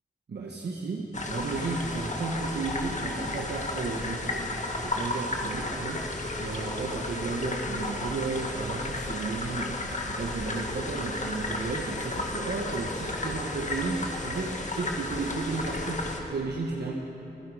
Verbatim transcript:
Bah si, si. Bah, imagine, tu fais trente minutes de musique, tu n'entends pas parler aux gens. D'ailleurs, tu n'entends rien. Euh, toi, tu as fait de la voix, tu mets une oreille, tu as rien, tu fais une mélodie. Là, tu mets très bien, mais tu mets une oreille, comme ça, ça fait hop, et si tu fais un peu de volume, en fait, tu sais, tu peux écouter les plugins partout. Toi, imagine, tu mets un